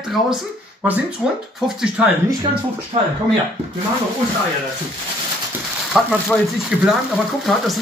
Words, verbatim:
draußen. Was sind's rund? fünfzig Teile. Nicht ganz fünfzig Teile. Komm her. Wir machen noch Ostereier dazu. Hat man zwar jetzt nicht geplant, aber guck mal, das